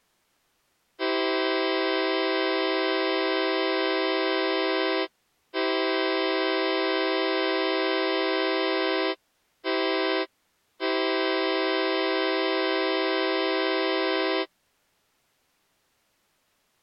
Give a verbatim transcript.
(no speech)